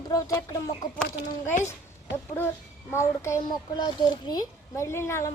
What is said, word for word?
ఇప్పుడైతే ఇక్కడ మొక్కపోతున్నాం గైస్. ఎప్పుడు మామిడికాయ మొక్కలు దొరికి మళ్ళీ నెల